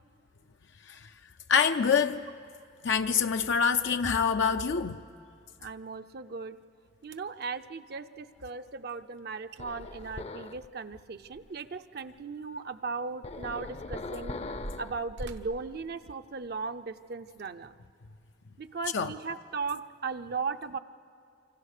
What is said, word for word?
I'm good. Thank you so much for asking. How about you? I'm also good. You know, as we just discussed about the marathon in our previous conversation, let us continue about now discussing about the loneliness of the long distance runner because we Sure. have talked a lot about